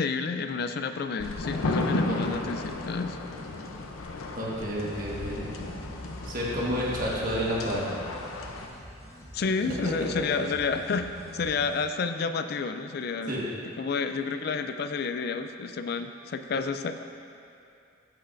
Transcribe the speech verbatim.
en una zona promedio, ¿sí? Eso me llamó la atención, todo eso. Ok, ser como el chacho de la paz. Sí, sería, sería, sería hasta el llamativo, ¿no? Sería sí. Como de, yo creo que la gente pasaría y diría, uff, este man, esa casa está